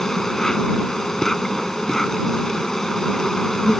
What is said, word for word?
(no speech)